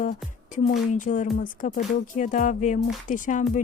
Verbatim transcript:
Tüm oyuncularımız Kapadokya'da ve muhteşem bir